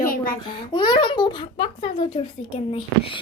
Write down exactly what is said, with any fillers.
네, 맞아요. 오늘은 뭐 박박 사서 줄 수 있겠네.